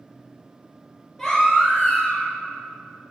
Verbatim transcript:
(no speech)